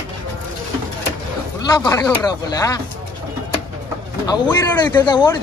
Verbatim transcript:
ஃபுல்லா பறக்க விடுறா போல. அவ உயிரோட தெரிஞ்சா ஓடி